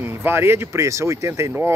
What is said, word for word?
Varia de preço, oitenta e nove.